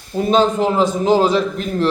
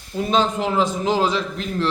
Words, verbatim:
Bundan sonrası ne olacak bilmiyorum.